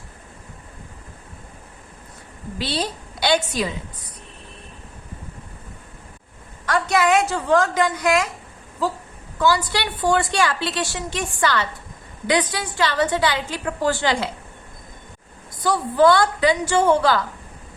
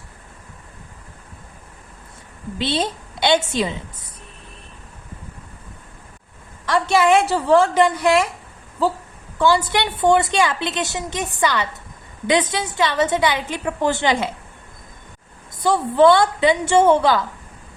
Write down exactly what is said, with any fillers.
B, X units. अब क्या है, जो वर्क डन है वो कांस्टेंट फोर्स के एप्लीकेशन के साथ डिस्टेंस ट्रैवल से डायरेक्टली प्रोपोर्शनल है. सो वर्क डन जो होगा